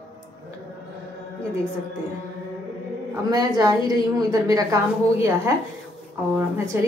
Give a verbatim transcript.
ये देख सकते हैं। अब मैं जा ही रही हूँ, इधर मेरा काम हो गया है और मैं चली